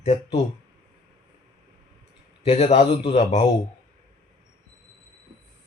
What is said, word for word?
त्यात तू, त्याच्यात अजून तुझा भाऊ,